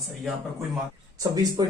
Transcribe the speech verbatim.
यहाँ पर कोई छब्बीस